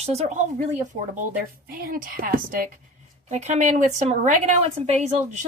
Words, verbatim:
Those are all really affordable. They're fantastic. They come in with some oregano and some basil, just